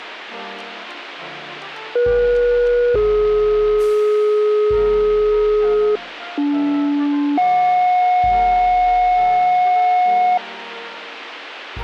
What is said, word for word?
(no speech)